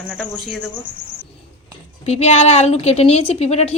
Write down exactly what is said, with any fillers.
রান্নাটা বসিয়ে দেবো। পেঁপে আর আলু কেটে নিয়েছি, পেঁপেটা ঠিক